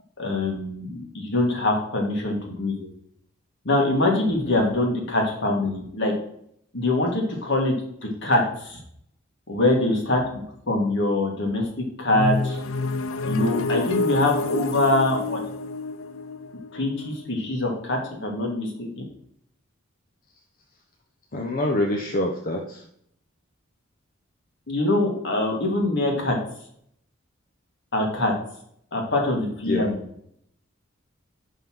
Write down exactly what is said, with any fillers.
um, you don't have permission to use it. Now imagine if they have done the cat family, like they wanted to call it the cats, where they start from your domestic cat. You know, I think we have over what twenty species of cats, if I'm not mistaken. I'm not really sure of that. You know, uh, even meerkats are cats, are part of the Yeah. family.